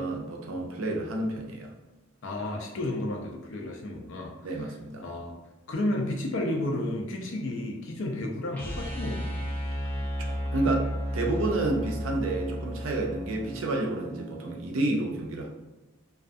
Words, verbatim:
보통 플레이를 하는 편이에요. 아, 십 도 정도만 돼도 플레이를 하시는구나. 네, 맞습니다. 아, 그러면 비치 발리볼은 규칙이 기존 배구랑 똑같은 건가요? 그러니까 대부분은 비슷한데 조금 차이가 있는 게 비치 발리볼은 이제 보통 이 대 이로 경기를